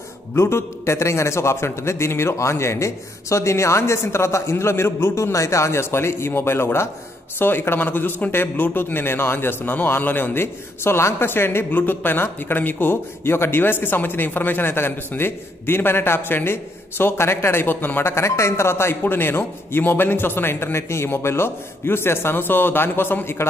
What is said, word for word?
Bluetooth tethering అనేసి ఒక option ఉంటుంది, దీన్ని మీరు ఆన్ చేయండి. సో దీన్ని ఆన్ చేసిన తర్వాత ఇందులో మీరు బ్లూటూత్ అయితే ఆన్ చేసుకోవాలి ఈ మొబైల్లో కూడా. సో ఇక్కడ మనకు చూసుకుంటే బ్లూటూత్ నేను ఆన్ చేస్తున్నాను, ఆన్లోనే ఉంది. సో లాంగ్ ప్రెస్ చేయండి బ్లూటూత్ పైన, ఇక్కడ మీకు ఈ యొక్క డివైస్ కి సంబంధించిన ఇన్ఫర్మేషన్ అయితే కనిపిస్తుంది, దీనిపైన ట్యాప్ చేయండి. సో కనెక్టెడ్ అయిపోతుంది అనమాట. కనెక్ట్ అయిన తర్వాత ఇప్పుడు నేను ఈ మొబైల్ నుంచి వస్తున్న ఇంటర్నెట్ ని ఈ మొబైల్లో యూజ్ చేస్తాను. సో దానికోసం ఇక్కడ